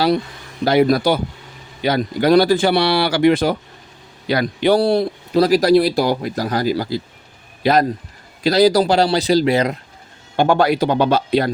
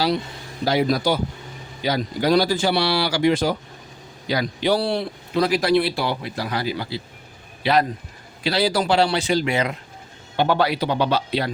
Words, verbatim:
ang diode na to. Yan, ganoon natin siya mga ka-viewers, oh. Yan, yung kung nakita nyo ito, wait lang ha, di makita. Yan, kita nyo itong parang may silver, pababa ito, pababa, yan.